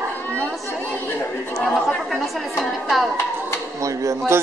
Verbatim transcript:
No lo sé. A lo mejor porque no se les ha invitado. Muy bien. Entonces,